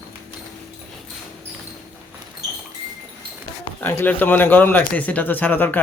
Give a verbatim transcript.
আঙ্কেলের তো মনে গরম লাগছে, সেটা তো ছাড়া দরকার।